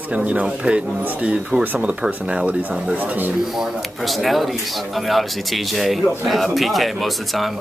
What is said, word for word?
And, you know, Peyton and Steve, who are some of the personalities on this team? Personalities? I mean, obviously T J, uh, P K most of the time.